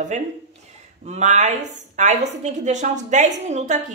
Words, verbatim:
tá vendo? Mas aí você tem que deixar uns dez minutos aqui.